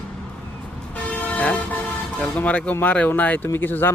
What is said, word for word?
হ্যাঁ, তাহলে তোমার কেউ মারেও নাই, তুমি কিছু জানো